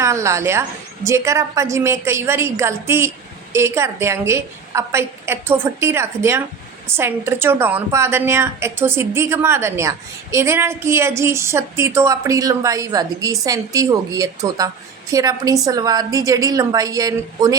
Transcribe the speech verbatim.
ਧਿਆਨ ਲਾ ਲਿਆ। ਜੇਕਰ ਆਪਾਂ ਜਿਵੇਂ ਕਈ ਵਾਰੀ ਗਲਤੀ ਇਹ ਕਰ ਦਿਆਂਗੇ, ਆਪਾਂ ਇੱਥੋਂ ਫੱਟੀ ਰੱਖਦੇ ਹਾਂ, ਸੈਂਟਰ 'ਚੋਂ ਡਾਊਨ ਪਾ ਦਿੰਦੇ ਹਾਂ, ਇੱਥੋਂ ਸਿੱਧੀ ਘੁਮਾ ਦਿੰਦੇ ਹਾਂ। ਇਹਦੇ ਨਾਲ ਕੀ ਹੈ ਜੀ, ਛੱਤੀ ਤੋਂ ਆਪਣੀ ਲੰਬਾਈ ਵੱਧ ਗਈ, ਸੈਂਤੀ ਹੋ ਗਈ ਇੱਥੋਂ ਤਾਂ। ਫਿਰ ਆਪਣੀ ਸਲਵਾਰ ਦੀ ਜਿਹੜੀ ਲੰਬਾਈ ਹੈ ਉਹਨੇ